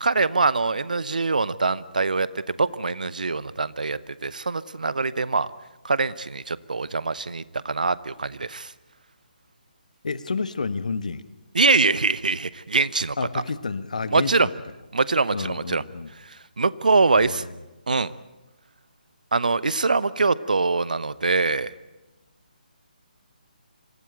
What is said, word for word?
彼もあの エヌジーオー の団体をやってて、僕も エヌジーオー の団体やってて、そのつながりでまあ彼ん家にちょっとお邪魔しに行ったかなっていう感じです。え、その人は日本人？いえいえいえいえ、現地の方。もちろんもちろんもちろんもちろん。向こうはイス、うん、あのイスラム教徒なので、